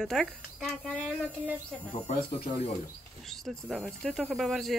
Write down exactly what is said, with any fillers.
Tak? Tak, ale na tyle trzeba. To pesto czy aliolio? Musisz zdecydować. Ty to chyba bardziej